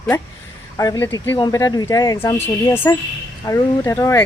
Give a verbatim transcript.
আৰু এইফালে টিকলি কম্পিউটাৰ দুইটাই এক্সাম চলি আছে আৰু তেহেঁতৰ